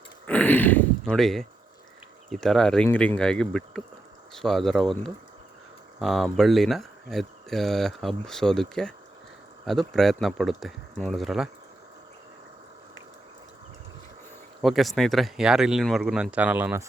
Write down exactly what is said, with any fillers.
ನೋಡಿ ಈ ಥರ ರಿಂಗ್ ರಿಂಗಾಗಿ ಬಿಟ್ಟು ಸೊ ಅದರ ಒಂದು ಬಳ್ಳಿನ ಎತ್ ಹಬ್ಬಿಸೋದಕ್ಕೆ ಅದು ಪ್ರಯತ್ನ ಪಡುತ್ತೆ. ನೋಡಿದ್ರಲ್ಲ. ಓಕೆ ಸ್ನೇಹಿತರೆ, ಯಾರು ಇಲ್ಲಿನವರೆಗೂ ನನ್ನ ಚಾನಲನ್ನು